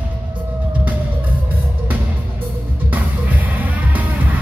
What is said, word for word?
(no speech)